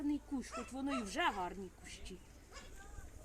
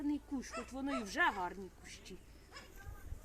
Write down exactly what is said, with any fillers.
Гарний кущ, хоч воно і вже гарні кущі.